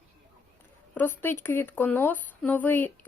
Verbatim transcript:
Ростить квітконос, новий